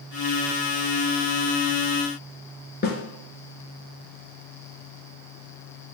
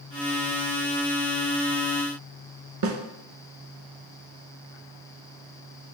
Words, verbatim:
(no speech)